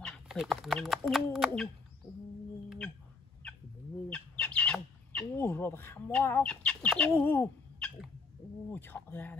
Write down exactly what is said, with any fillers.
ไปอีกแล้วโอ้โอ้โอ้โอ้โอ้รอตะคำว้าวโอ้โอ้เฉาะเลย